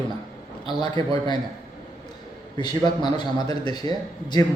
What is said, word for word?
না, আল্লাহকে ভয় পায় না। বেশিরভাগ মানুষ আমাদের দেশে যে